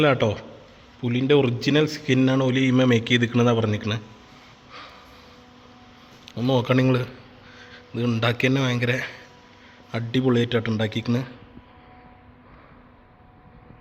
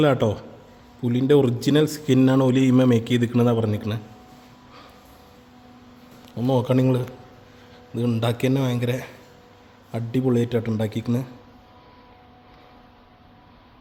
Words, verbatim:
അല്ല കേട്ടോ, പുലിൻ്റെ ഒറിജിനൽ സ്കിന്നാണ് ഓല് ഈമ മേക്ക് ചെയ്തിരിക്കണമെന്നാണ് പറഞ്ഞിരിക്കണത്. ഒന്ന് നോക്കണം നിങ്ങൾ, ഇത് ഉണ്ടാക്കി തന്നെ ഭയങ്കര അടിപൊളിയായിട്ടാണ് ഉണ്ടാക്കിയിരിക്കുന്നത്.